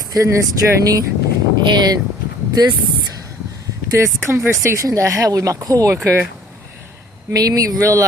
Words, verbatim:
fitness journey, and this this conversation that I had with my coworker made me realize